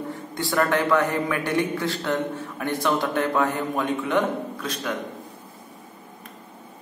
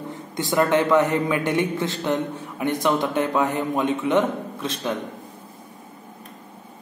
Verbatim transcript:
तिसरा टाईप आहे metallic crystal आणि चौथा टाईप आहे मॉलिक्युलर क्रिस्टल.